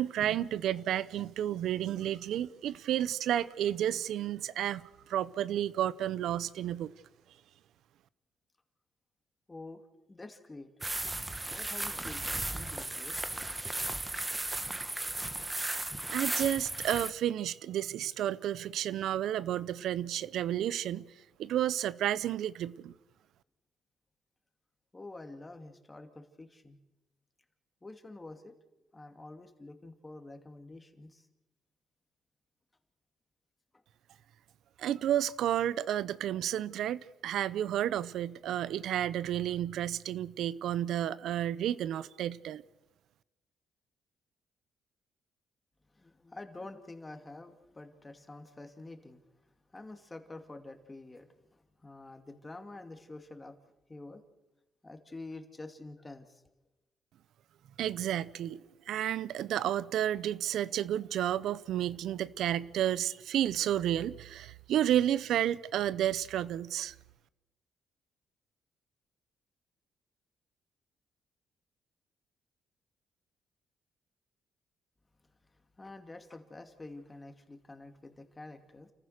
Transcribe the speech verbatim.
Trying to get back into reading lately. It feels like ages since I've properly gotten lost in a book. Oh, that's great. What have you been into lately? I just uh, finished this historical fiction novel about the French Revolution. It was surprisingly gripping. Oh, I love historical fiction. Which one was it? I'm always looking for recommendations. It was called uh, The Crimson Thread. Have you heard of it? Uh, it had a really interesting take on the uh, Reagan of territory. I don't think I have, but that sounds fascinating. I'm a sucker for that period. Uh, the drama and the social upheaval. Actually, it's just intense. Exactly. And the author did such a good job of making the characters feel so real. You really felt uh, their struggles. And that's the best way you can actually connect with the characters.